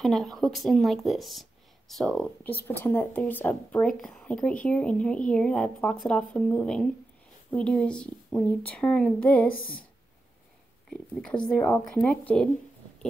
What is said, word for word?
kind of hooks in like this. So just pretend that there's a brick like right here and right here that blocks it off from moving. What you do is when you turn this, because they're all connected,